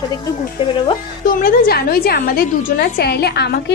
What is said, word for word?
একটু ঘুরতে বেরোবো। তোমরা তো জানোই যে আমাদের দুজনার চ্যানেলে আমাকে